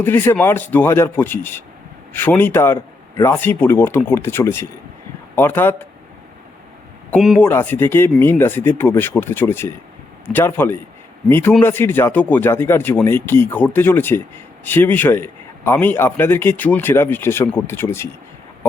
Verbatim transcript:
উনত্রিশে মার্চ দু হাজার পঁচিশ শনি তার রাশি পরিবর্তন করতে চলেছে, অর্থাৎ কুম্ভ রাশি থেকে মীন রাশিতে প্রবেশ করতে চলেছে, যার ফলে মিথুন রাশির জাতক ও জাতিকার জীবনে কী ঘটতে চলেছে সে বিষয়ে আমি আপনাদেরকে চুলচেরা বিশ্লেষণ করতে চলেছি।